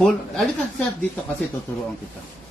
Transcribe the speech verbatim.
Alika sir, dito kasi tuturuan kita.